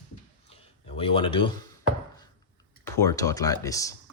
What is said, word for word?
And what you want to do, pour it out like this.